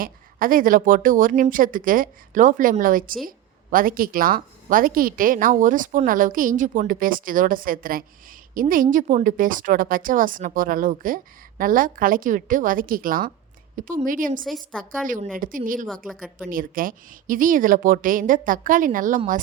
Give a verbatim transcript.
அதை இதில் போட்டு ஒரு நிமிஷத்துக்கு லோ ஃப்ளேமில் வச்சு வதக்கிக்கலாம். வதக்கிக்கிட்டு நான் ஒரு ஸ்பூன் அளவுக்கு இஞ்சி பூண்டு பேஸ்ட் இதோடு சேர்த்துறேன். இந்த இஞ்சி பூண்டு பேஸ்ட்டோட பச்சை வாசனை போகிற அளவுக்கு நல்லா கலக்கி விட்டு வதக்கிக்கலாம். இப்போ மீடியம் சைஸ் தக்காளி ஒன்று எடுத்து நீள் வாக்கில் கட் பண்ணியிருக்கேன். இதையும் இதில் போட்டு இந்த தக்காளி நல்லா மசி